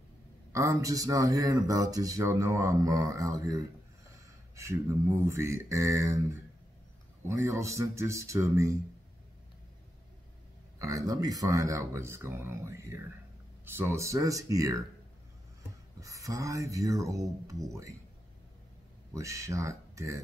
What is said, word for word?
I'm just now hearing about this. Y'all know I'm uh, out here shooting a movie, and one of y'all sent this to me. All right, let me find out what's going on here. So it says here, a five-year-old boy was shot dead